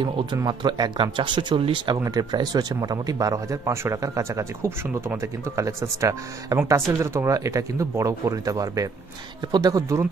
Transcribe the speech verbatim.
ওজন মাত্র এক গ্রাম চারশো চল্লিশ এবং এটার প্রাইস রয়েছে মোটামুটি বারো হাজার পাঁচশো টাকার কাছাকাছি। খুব সুন্দর তোমাদের কিন্তু কালেকশনসটা, এবং টাসেল দ্বারা তোমরা এটা কিন্তু বড় করে নিতে পারবে। এরপর দেখো দুরন্ত